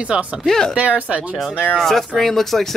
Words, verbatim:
He's awesome. Yeah. They are a sideshow. And they're Seth awesome. Green looks like